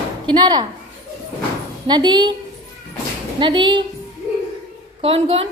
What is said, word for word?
किनारा, नदी, नदी, कौन कौन?